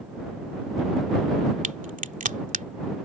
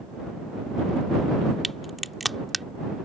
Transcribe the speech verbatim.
(no speech)